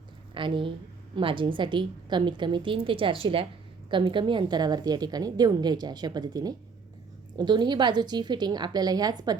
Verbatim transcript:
आणि मार्जिंगसाठी कमीत कमी तीन ते चार शिल्या कमी कमी अंतरावरती या ठिकाणी देऊन घ्यायच्या. अशा पद्धतीने दोन्ही बाजूची फिटिंग आपल्याला ह्याच पद्धतीने